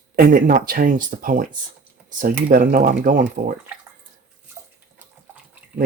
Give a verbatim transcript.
and it not change the points. So you better know I'm going for it.